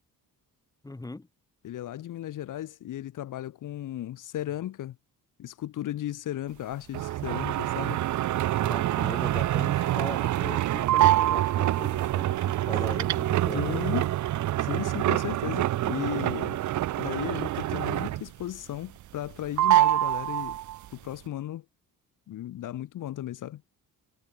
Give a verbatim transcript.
Uhum. Ele é lá de Minas Gerais e ele trabalha com cerâmica, escultura de cerâmica, arte de cerâmica, sabe? Caramba, dá pra gente dar uma olhada lá, cara. Falar, hein? Sim, sim, sim, com certeza. E, e aí a gente tem muita exposição pra atrair demais a galera e pro próximo ano dá muito bom também, sabe?